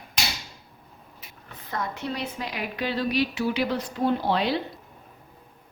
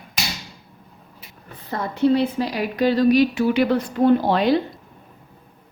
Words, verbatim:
साथ ही मैं इसमें ऐड कर दूंगी टू टेबलस्पून ऑयल